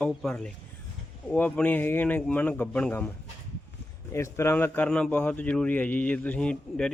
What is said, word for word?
ਉਹ ਪਰਲੇ ਉਹ ਆਪਣੀਆਂ ਹੈਗੀਆਂ ਨੇ ਮਨ ਗੱਭਣ ਗਾਵਾਂ। ਇਸ ਤਰ੍ਹਾਂ ਦਾ ਕਰਨਾ ਬਹੁਤ ਜ਼ਰੂਰੀ ਹੈ ਜੀ। ਜੇ ਤੁਸੀਂ ਡੇਅਰੀ